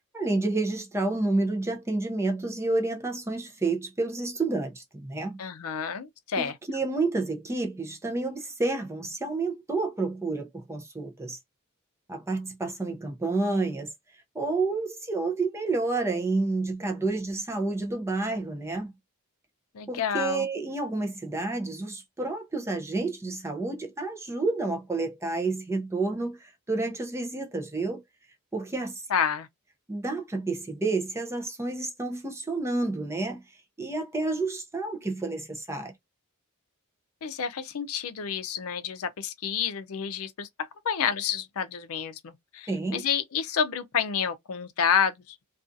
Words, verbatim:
além de registrar o número de atendimentos e orientações feitos pelos estudantes, né? Aham, certo. Porque muitas equipes também observam se aumentou a procura por consultas, a participação em campanhas, ou se houve melhora em indicadores de saúde do bairro, né? Porque Legal. em algumas cidades, os próprios agentes de saúde ajudam a coletar esse retorno durante as visitas, viu? Porque assim Tá. dá para perceber se as ações estão funcionando, né? E até ajustar o que for necessário. Pois é, faz sentido isso, né, de usar pesquisas e registros para acompanhar os resultados mesmo. Mas Sim. e, e sobre o painel com os dados?